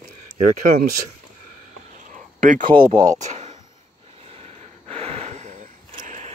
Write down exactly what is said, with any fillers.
Here it comes. Big cobalt.